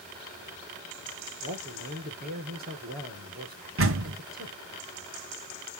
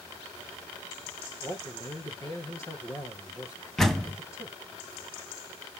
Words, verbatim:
Also named the bear himself well and just the tip.